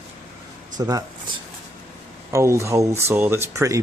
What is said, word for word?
So that old hole saw that's pretty